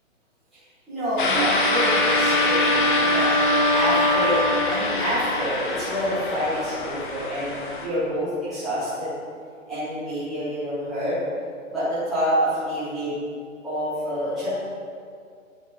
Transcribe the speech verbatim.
No, not through history, no. After, I mean, after, it's when the fight is over and you're both exhausted and maybe a little hurt, but the thought of living, of uh, ju-